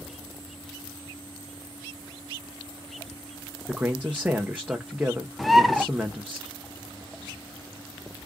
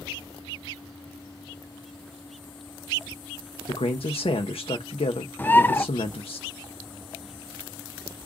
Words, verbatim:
The grains of sand are stuck together with the cement of